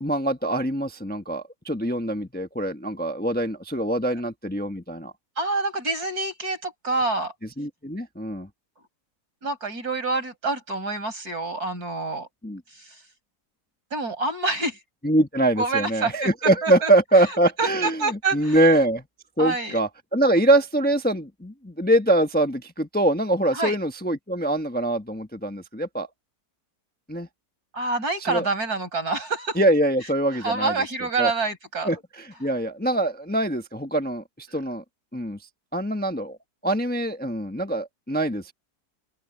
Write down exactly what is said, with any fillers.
漫画ってあります？なんか、ちょっと読んだみて、これなんか話題なそれが話題になってるよみたいな。ああ、なんかディズニー系とかディズニー系ね、うん。なんか色々あるあると思いますよ。あのうん。でもあんまり見てないですよね。ごめんなさい。ね、そっはい。か。なんかイラストレーサンレーターさんって聞くと、なんかほら、はい。そういうのすごい興味あんのかなと思ってたんですけど、やっぱね。ああ、ないからしらダメなのかな。いやいやいや、そういうわけじゃないですけ幅が広がらど。ないとか。いやいや、なんかないですか？他の人の、うん、あんななんだろう、アニメうん、なんかないです。